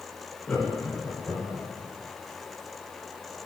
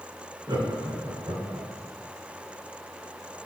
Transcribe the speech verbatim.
(no speech)